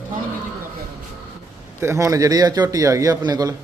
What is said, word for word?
ਤੇ ਹੁਣ ਜਿਹੜੀ ਆ ਝੋਟੀ ਆ ਗਈ ਆਪਣੇ ਕੋਲ